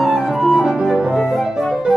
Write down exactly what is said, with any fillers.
(no speech)